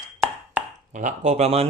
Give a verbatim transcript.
เอาละก็ประมาณ